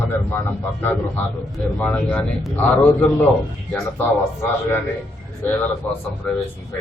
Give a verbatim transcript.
నిర్మాణం, పక్కా గృహాలు నిర్మాణం గాని, ఆ రోజుల్లో జనతా వస్త్రాలు గాని పేదల కోసం ప్రవేశించాయి.